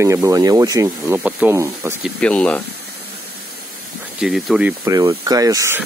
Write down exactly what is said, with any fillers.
Было не очень, но потом постепенно к территории привыкаешь,